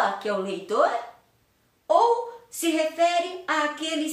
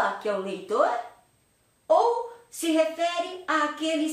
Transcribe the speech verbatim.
que é o leitor? Ou se refere àqueles